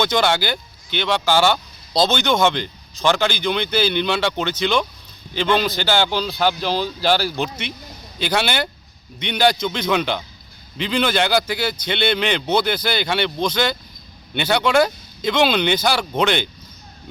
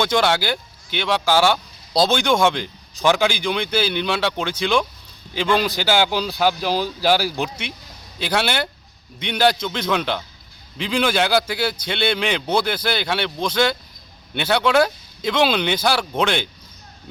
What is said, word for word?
বছর আগে কে বা কারা অবৈধভাবে সরকারি জমিতে এই নির্মাণটা করেছিল এবং সেটা এখন সাব জঞ্জালে ভর্তি। এখানে দিন রাত চব্বিশ ঘন্টা বিভিন্ন জায়গা থেকে ছেলে মেয়ে বোধ এসে এখানে বসে নেশা করে এবং নেশার ঘোরে